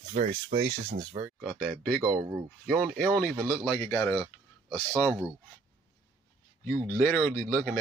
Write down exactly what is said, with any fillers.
It's very spacious and it's very got that big old roof. You don't, it don't even look like it got a, a sunroof. You literally looking at